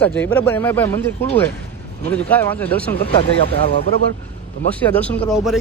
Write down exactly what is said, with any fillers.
જઈએ બરાબર. એમાં ભાઈ મંદિર ખુલ્લું છે, મને કીધું કાંઈ વાંધો દર્શન કરતા જઈએ આપણે હારવા બરાબર. તો મસ્તી દર્શન કરવા ઉભા રહી